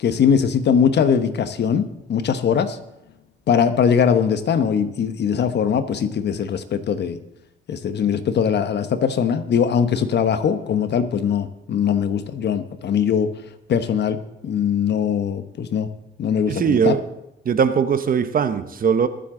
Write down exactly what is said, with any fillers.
que sí necesita mucha dedicación, muchas horas, para, para llegar a donde está, ¿no? Y, y, y de esa forma, pues sí tienes el respeto de, este, pues, mi respeto de la, a esta persona. Digo, aunque su trabajo como tal, pues no, no me gusta. Yo, a mí yo personal, no, pues no, no me gusta. Sí, yo, yo tampoco soy fan, solo